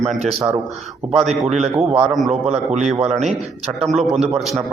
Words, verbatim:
Demand చేశారు. ఉపాధి కూలీలకు వారం లోపల కూలీ ఇవ్వాలని చట్టంలో పొందుపరిచినప్పటికీ